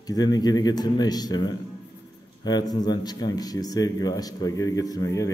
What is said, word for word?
Gideni geri getirme işlemi, hayatınızdan çıkan kişiyi sevgi ve aşkla geri getirmeye yer